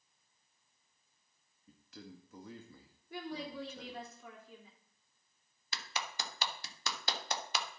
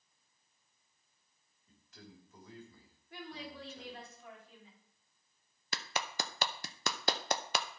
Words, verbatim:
You didn't believe me. Grimwood, will you leave us for a few minutes?